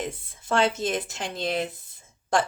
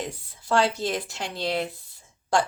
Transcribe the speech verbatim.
five years, ten years, like